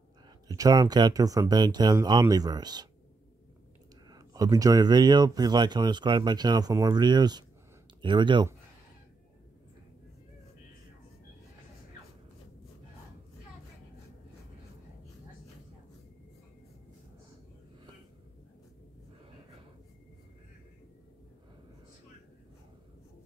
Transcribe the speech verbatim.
the charm character from Ben ten Omniverse. Hope you enjoyed the video. Please like, comment, and subscribe to my channel for more videos. Here we go.